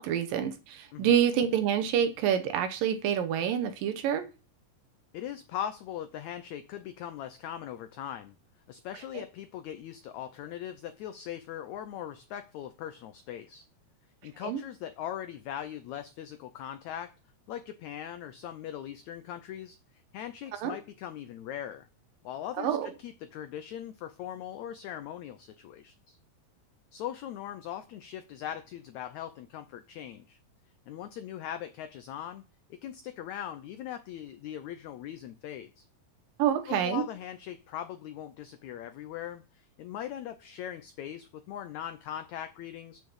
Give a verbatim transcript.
reasons. Do hmm you think the handshake could actually fade away in the future? It is possible that the handshake could become less common over time, especially if people get used to alternatives that feel safer or more respectful of personal space. In Okay. cultures that already valued less physical contact, like Japan or some Middle Eastern countries, handshakes Huh? might become even rarer, while others could Oh, keep the tradition for formal or ceremonial situations. Social norms often shift as attitudes about health and comfort change, and once a new habit catches on, it can stick around even after the, the original reason fades. oh, So while okay. the handshake probably won't disappear everywhere, it might end up sharing space with more non contact greetings